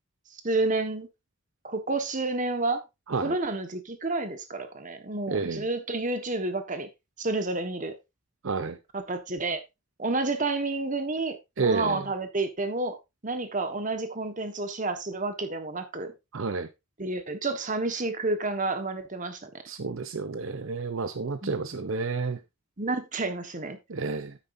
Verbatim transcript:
数年、ここ数年は、コはい。ロナの時期くらいですからかね、もうずええ。ーっと YouTube ばかり、それぞれ見るはい。形で、同じタイミングにえご飯を食え。べていても、何か同じコンテンツをシェアするわけでもなくはい。っていう、ちょっと寂しい空間が生まれてましたね。そうですよね。まあ、そうなっうん。ちゃいますよね。なっちゃいますね。ええ。